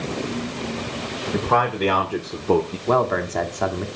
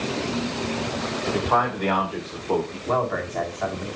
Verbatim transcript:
To be deprived of the objects of thought. Well, Burns said suddenly.